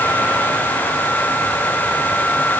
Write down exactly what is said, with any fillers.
(no speech)